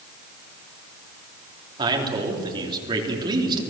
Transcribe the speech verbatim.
I am told that he is greatly pleased.